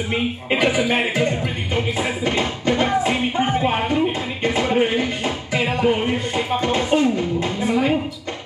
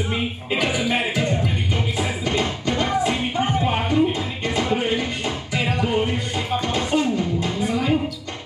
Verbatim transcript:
me. It doesn't matter because it really don't make sense to me. You're about to see me creep quadru, and it gets what it is. And I like to take my clothes.